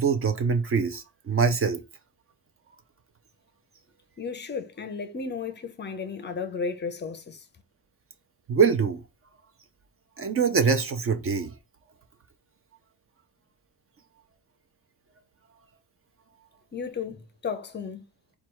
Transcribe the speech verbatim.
those documentaries myself. You should, and let me know if you find any other great resources. Will do. Enjoy the rest of your day. You too. Talk soon.